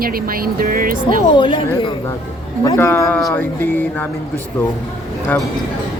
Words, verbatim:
reminders na... Oo, lagi. Lagi. Pagka hindi namin gusto, uh,